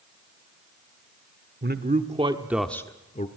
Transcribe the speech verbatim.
When it grew quite dusk, a